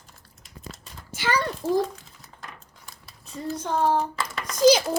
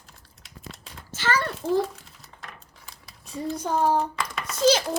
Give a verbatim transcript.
창욱 준서 시오